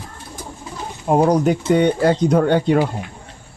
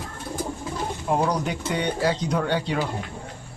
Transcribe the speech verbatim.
Overall দেখতে একই ধর একই রকম।